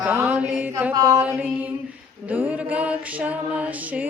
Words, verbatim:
कालिका पालिनी दुर्गा क्षमा शिवा